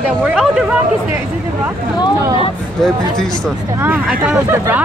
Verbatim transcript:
The word, oh, the Rock is there. Is it the Rock? No. no. The Bautista. Ah, I thought it was the Rock.